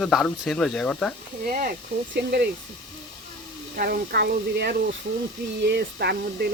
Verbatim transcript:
দারুণ সেন্ট বেড়ে যায় কথা। হ্যাঁ খুব সেন্ট বেড়ে গেছে, কারণ কালো জিরা রসুন পেঁয়াজ তার মধ্যে